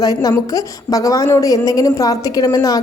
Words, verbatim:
അതായത് നമുക്ക് ഭഗവാനോട് എന്തെങ്കിലും പ്രാർത്ഥിക്കണമെന്ന്